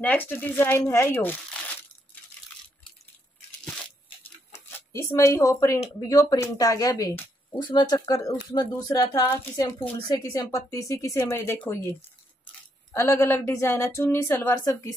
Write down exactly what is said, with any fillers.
Next design है यो, इसमें यो print यो print आ गया बे। उसमें चक्कर उसमें दूसरा था, किसी में फूल से, किसी में पत्ती सी, किसी में देखो ये अलग अलग डिजाइन है। चुन्नी सलवार सब की